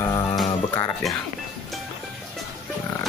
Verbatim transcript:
uh, berkarat ya. Nah,